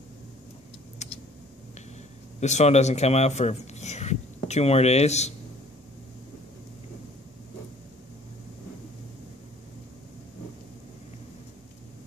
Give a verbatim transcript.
This phone doesn't come out for two more days.